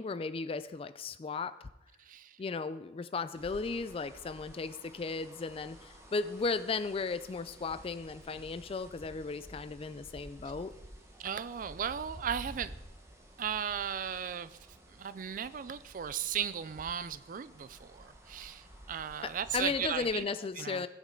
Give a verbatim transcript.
where maybe you guys could like swap, you know, responsibilities, like someone takes the kids and then, but where then where it's more swapping than financial because everybody's kind of in the same boat. Oh, well, I haven't, uh, I've never looked for a single mom's group before. Uh, that's I mean, it doesn't idea, even necessarily. You know.